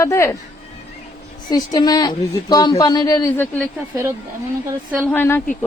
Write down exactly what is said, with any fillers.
তাদের সিস্টেমে কোম্পানির রিজেক্ট লেখা ফেরত দেয়, মনে করে সেল হয় না কি